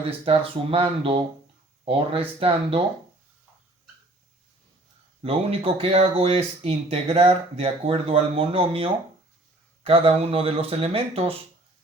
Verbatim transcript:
de estar sumando o restando, lo único que hago es integrar de acuerdo al monomio cada uno de los elementos.